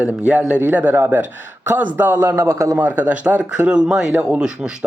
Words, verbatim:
yerleriyle beraber. Kaz Dağları'na bakalım arkadaşlar. Kırılma ile oluşmuş